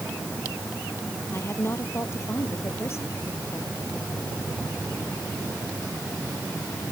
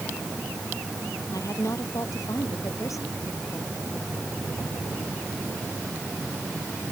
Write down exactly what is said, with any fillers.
I have not a fault to find with her person.